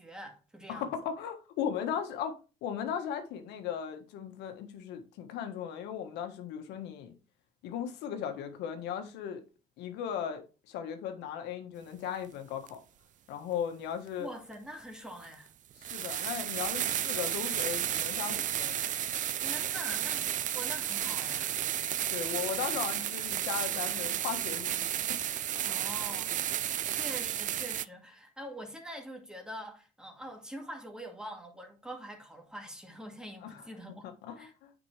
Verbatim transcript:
学，就这样子。我们当时哦，我们当时还挺那个，就分就是挺看重的，因为我们当时比如说你一共四个小学科，你要是一个小学科拿了 A，你就能加一分高考，然后你要是哇塞，那很爽哎。是的，那你要是四个都是 A，只能加五分。天呐，那我那很好哎。对，我我当时好像就是加了三分，化学系。哦，确实确实，哎，我现在就是觉得，嗯哦，其实化学我也忘了，我高考还考了化学，我现在已经不记得了。